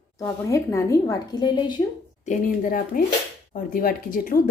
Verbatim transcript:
તો આપણે એક નાની વાટકી લઈ લઈશું, તેની અંદર આપણે અડધી વાટકી જેટલું